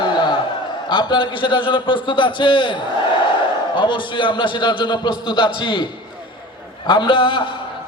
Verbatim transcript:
আপনারা কি সেটার জন্য প্রস্তুত আছেন? অবশ্যই আমরা সেটার জন্য প্রস্তুত আছি। আমরা